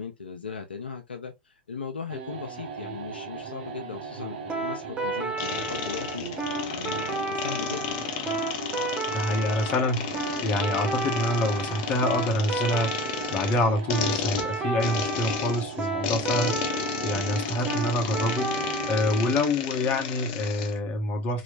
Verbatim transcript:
تنزّلها تاني وهكذا، الموضوع هيكون بسيط يعني مش مش صعب جدًا، وخصوصًا مسح وتنزيل التطبيقات دلوقتي آآ سهل جدًا. ده حقيقي أنا فعلًا يعني أعتقد إن أنا لو مسحتها أقدر أنزّلها بعديها على طول، مش هيبقى في أي مشكلة خالص، والموضوع فعلًا يعني يستحق إن أنا أجرّبه، آآ ولو يعني آآ الموضوع